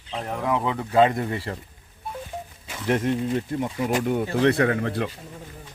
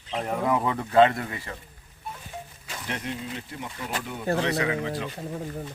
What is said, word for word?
ఆ ఎదగా రోడ్డు గాడి దూకేశారు. జేసీబీ పెట్టి మొత్తం రోడ్డు తొలేశారండి మధ్యలో.